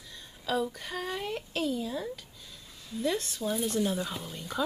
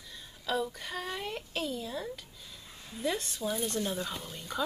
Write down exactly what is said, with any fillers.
Okay, and this one is another Halloween card.